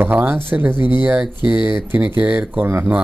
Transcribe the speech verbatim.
Los avances les diría que tiene que ver con las nuevas